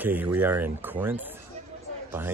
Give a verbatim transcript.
Okay, here we are in Corinth.